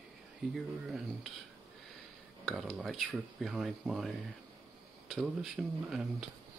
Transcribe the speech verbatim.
here and got a light strip behind my television, and